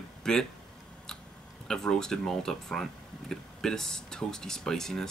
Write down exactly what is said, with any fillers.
bit of roasted malt up front. You get a bit of toasty spiciness.